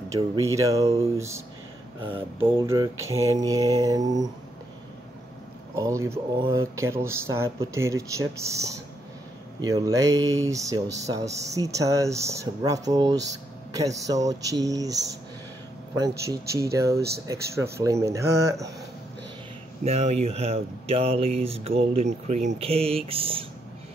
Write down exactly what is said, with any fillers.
Doritos, uh, Boulder Canyon, olive oil, kettle style potato chips, your Lay's, your Salsitas, Ruffles, queso cheese, crunchy Cheetos, extra flaming hot. Now you have Dolly's golden cream cakes,